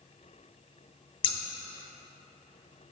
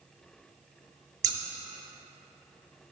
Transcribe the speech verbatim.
(no speech)